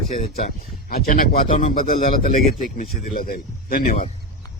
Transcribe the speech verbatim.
द्यायचा. अचानक वातावरण बदल झाला तर लगेच एक मेसेज दिला जाईल. धन्यवाद.